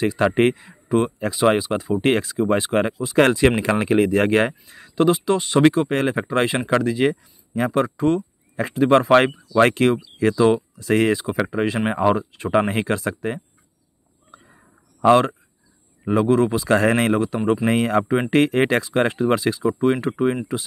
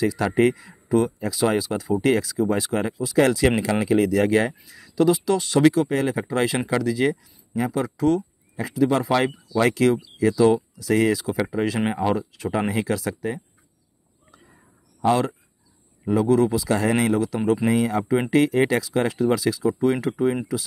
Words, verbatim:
Six thirty two x Y उसके बाद forty x cube Y square है, उसका एलसीएम निकालने के लिए दिया गया है। तो दोस्तों सभी को पहले फैक्टराइजेशन कर दीजिए। यहाँ पर to x to the power five Y cube ये तो सही है, इसको फैक्टराइजेशन में और छोटा नहीं कर सकते, और लघु रूप उसका है नहीं, लघुत्तम रूप नहीं है। अब twenty eight x square x to the power six को टू इंटू टू इंटू